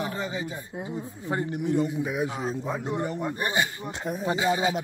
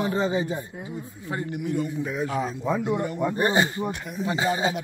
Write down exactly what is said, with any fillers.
Andra gaita. Fari ni mi lo ngunda ga jwe. Ni mi lo ngunda. Patara